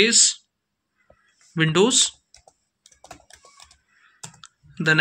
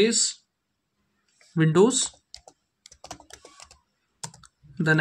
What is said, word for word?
is Windows.